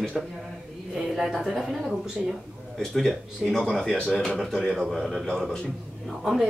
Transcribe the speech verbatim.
Eh, la tercera final la compuse yo. ¿Es tuya? Sí. ¿Y no conocías el repertorio de Laura Pausini? No, hombre.